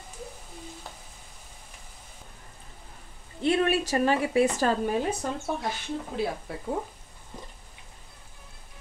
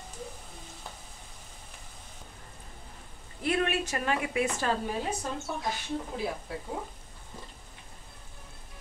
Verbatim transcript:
ಈರುಳ್ಳಿ ಚೆನ್ನಾಗಿ ಪೇಸ್ಟ್ ಆದಮೇಲೆ ಸ್ವಲ್ಪ ಅರಿಶಿನ ಪುಡಿ ಹಾಕಬೇಕು.